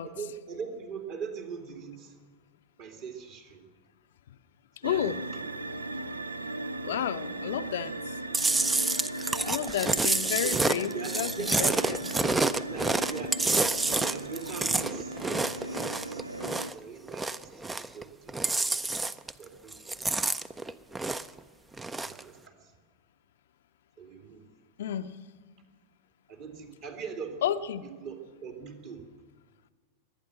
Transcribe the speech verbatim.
I don't, I don't even I don't even delete my search history. Oh, wow. I love that. I love that. Being very brave. Yeah, that's the point. That, yeah, yeah, mental so we move. Mm. I don't think. Have you heard of Okay. Incognito?